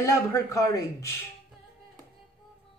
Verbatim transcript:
I love her courage.